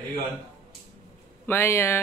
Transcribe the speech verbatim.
Ayun. Maya.